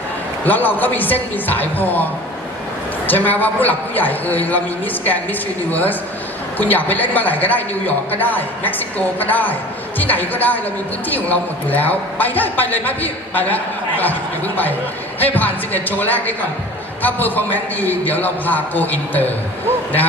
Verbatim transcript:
แล้วเราก็มีเส้นมีสายพอใช่ไหมว่าผู้หลักผู้ใหญ่เอ่ยเรามีมิสแกรนด์มิสยูนิเวิร์สคุณอยากไปเล่นเมื่อไหร่ก็ได้นิวยอร์กก็ได้เม็กซิโกก็ได้ที่ไหนก็ได้เรามีพื้นที่ของเราหมดอยู่แล้วไปได้ไปเลยไหมพี่ไปแล้วอย่าเพิ่งไปให้ผ่านสิบเอ็ดโชว์แรกนี้ก่อนถ้าเพอร์ฟอร์แมนซ์ดีเดี๋ยวเราพาโกอินเตอร์นะ